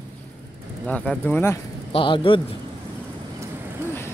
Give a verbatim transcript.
Lakad muna. Pagod.